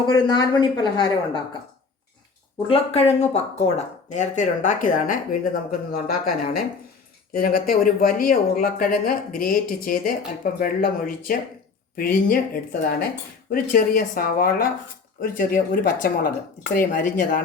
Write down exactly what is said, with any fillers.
നമുക്കൊരു നാലുമണി പലഹാരം ഉണ്ടാക്കാം. ഉരുളക്കിഴങ്ങ് പക്കോട നേരത്തെ ഉണ്ടാക്കിയതാണ്, വീണ്ടും നമുക്കൊന്ന് ഉണ്ടാക്കാനാണ്. ഇതിനകത്തെ ഒരു വലിയ ഉരുളക്കിഴങ്ങ് ഗ്രേറ്റ് ചെയ്ത് അല്പം വെള്ളമൊഴിച്ച് പിഴിഞ്ഞ് എടുത്തതാണ്. ഒരു ചെറിയ സവാള, ഒരു ചെറിയ ഒരു പച്ചമുളക്, ഇത്രയും അരിഞ്ഞതാണ്.